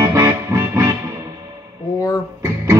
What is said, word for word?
or